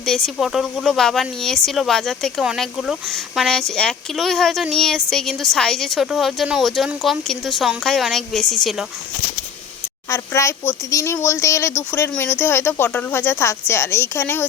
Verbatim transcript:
দেশি পটলগুলো বাবা নিয়ে এসেছিলো বাজার থেকে অনেকগুলো, মানে এক কিলোই হয়তো নিয়ে এসছে, কিন্তু সাইজে ছোট হওয়ার জন্য ওজন কম, কিন্তু সংখ্যায় অনেক বেশি ছিল। আর প্রায় প্রতিদিনই বলতে গেলে দুপুরের মেনুতে হয়তো পটল ভাজা থাকছে। আর এইখানে